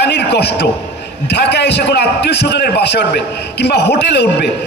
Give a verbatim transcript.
পানির কষ্ট, ঢাকায় এসে কোনো আত্মীয় স্বজনের বাসা উঠবে কিংবা হোটেলে উঠবে,